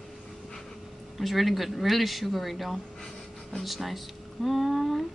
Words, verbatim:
It's really good, really sugary though, but it's nice. Mm.